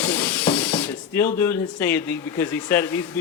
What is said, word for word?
is still doing his sanding because he said it needs to be